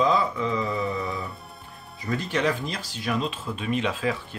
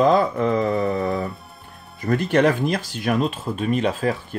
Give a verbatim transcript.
pas, euh, je me dis qu'à l'avenir, si j'ai un autre deux mille à faire qui